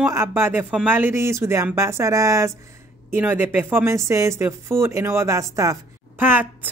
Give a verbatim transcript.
about the formalities with the ambassadors, you know, the performances, the food, and all that stuff. Part